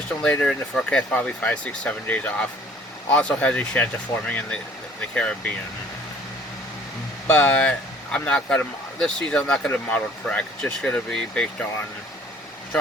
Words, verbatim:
Later in the forecast, probably five, six, seven days off. Also has a chance of forming in the, the Caribbean. But I'm not gonna this season. I'm not gonna model track. It's just gonna be based on